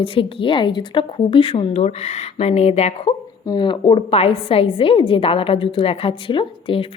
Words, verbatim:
হয়েছে গিয়ে। আর এই জুতোটা খুবই সুন্দর, মানে দেখো ওর পায়ের সাইজে যে দাদাটা জুতো দেখাচ্ছিল, যে